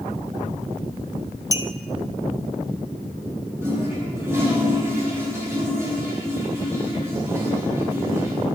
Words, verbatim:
(no speech)